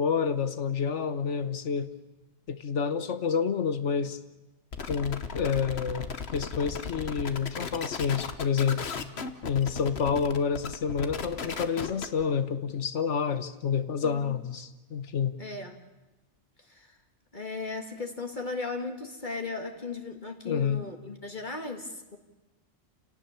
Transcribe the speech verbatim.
fora da sala de aula, né? Você tem que lidar não só com os alunos, mas com é, questões que ultrapassam isso. Por exemplo, em São Paulo, agora, essa semana, estava tendo paralisação, né? Por conta dos salários que estão defasados, enfim. É, é, essa questão salarial é muito séria aqui em, Divi- aqui Uhum, no, em Minas Gerais.